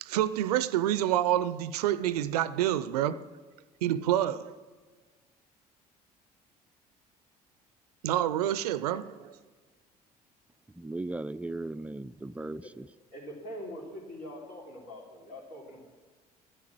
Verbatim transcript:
Filthy Rich, the reason why all them Detroit niggas got deals, bro. He the plug. No, real shit, bro. We gotta hear it in the, the verses. It depends what fifty y'all talking about. Y'all talking